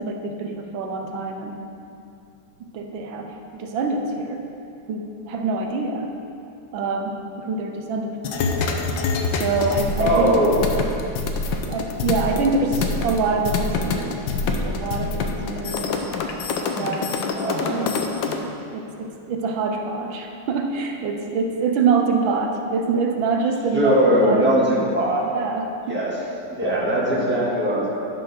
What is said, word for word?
like they've been here for a long time, and they, they have descendants here who have no idea um, who they're descended from. So I, I oh. think, uh, yeah, I think there's a lot of a lot of things that, uh, it's, it's it's a hodgepodge. it's it's it's a melting pot. It's it's not just a sure, melting pot. melting pot. Yeah. Yes. Yeah, that's exactly what I was